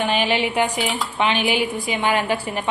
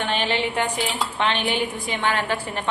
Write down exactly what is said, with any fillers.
અહીંયા લઈ લીધા છે, પાણી લઈ લીધું છે મારા દક્ષિણને